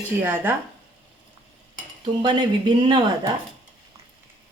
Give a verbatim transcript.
ರುಚಿಯಾದ ತುಂಬಾ ವಿಭಿನ್ನವಾದ